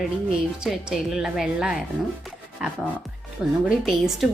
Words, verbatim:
Already വേവിച്ച് വെച്ചതിലുള്ള വെള്ളമായിരുന്നു. അപ്പോൾ ഒന്നും കൂടി ടേസ്റ്റ്